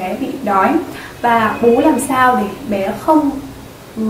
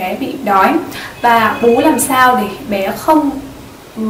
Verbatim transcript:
bé bị đói và bú làm sao để bé không